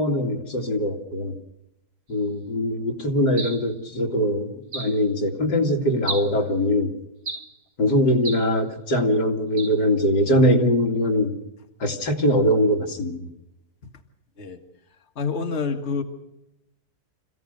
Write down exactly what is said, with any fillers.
는 없어진 것 같고요. 음, 유튜브나 이런 데서도 많이 이제 콘텐츠들이 나오다 보니 방송국이나 극장 이런 부분들은 이제 예전의 힘은 다시 찾기는 어려운 것 같습니다. 네. 아니, 오늘 그